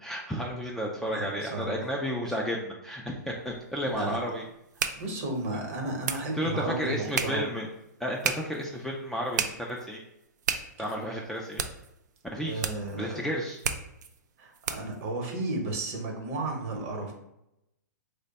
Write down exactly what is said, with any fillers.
عربي إيه اللي هتفرج عليه؟ احنا صعب. الاجنبي ومش عاجبنا. اتكلم على لا العربي. بص، هما انا انا قلت احب له انت فاكر العربي اسم مؤخرا. فيلم؟ آه، انت فاكر اسم فيلم عربي من ثلاث سنين اتعمل في اخر ثلاث سنين؟ مفيش، ما آه تفتكرش. أنا هو في بس مجموعة من القرف.